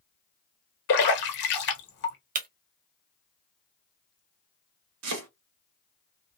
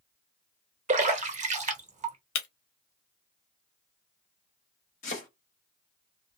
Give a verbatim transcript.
(no speech)